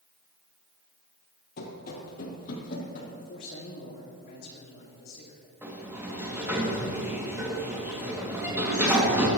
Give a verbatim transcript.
Before saying more, Ransford lighted a cigarette.